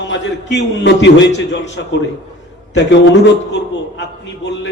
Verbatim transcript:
সমাজের কি উন্নতি হয়েছে জলসা করে, তাকে অনুরোধ করব, আপনি বললেন